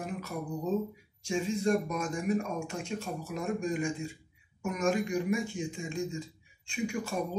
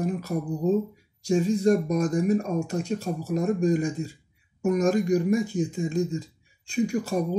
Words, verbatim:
kabuğu, ceviz ve bademin alttaki kabukları böyledir. Bunları görmek yeterlidir. Çünkü kabuğu